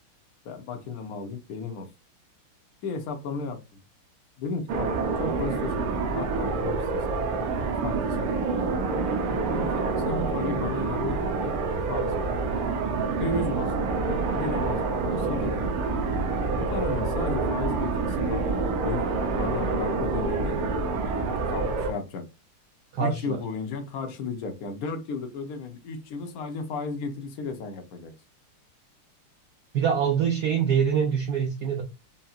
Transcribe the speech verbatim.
Ben makinemi alayım, benim olsun. Bir hesaplama yaptım. Dedim ki çok basit hesaplar. Sen parayı bana gönder. Fazla. Döviz basın. Benim basın. Şimdi paranın sadece faiz bilgisini şey yapacak. Kaç yıl boyunca karşılayacak. Yani dört yıllık ödemeni üç yılı sadece faiz getirisiyle sen yapacaksın. Bir de aldığı şeyin değerinin düşme riskini de